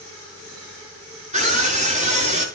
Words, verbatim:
(no speech)